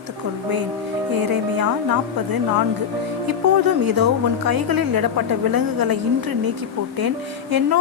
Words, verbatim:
கொள்வேன். எரேமியா நாற்பது நான்கு. இப்போதும் இதோ உன் கைகளில் இடப்பட்ட விலங்குகளை இன்று நீக்கி போட்டேன். என்னோடு